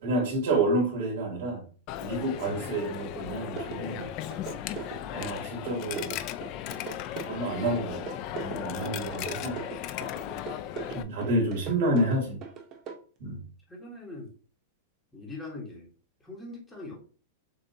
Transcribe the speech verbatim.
그냥 진짜 원룸 플레이가 아니라 미국 관세 이런 것 때문에 진짜로 얼마 안 나온 것 같아요. 다들 좀 심란해하지. 최근에는 일이라는 게 평생 직장이 없